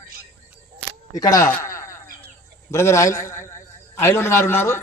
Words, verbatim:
ఇక్కడ brother oil oil గారు ఉన్నారు.